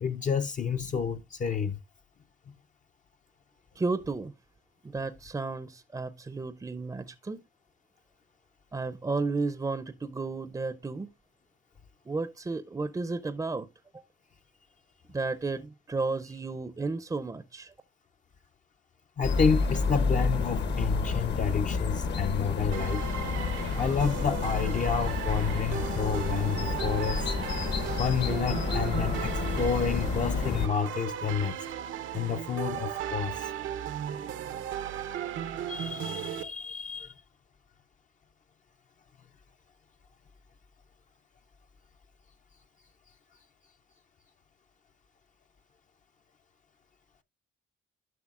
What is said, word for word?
It just seems so serene. Kyoto. That sounds absolutely magical. I've always wanted to go there too. What's it, what is it about that it draws you in so much? I think it's the blend of ancient traditions and modern life. I love the idea of wandering through bamboo forests one minute and then exploring bustling markets the next. And the food, of course.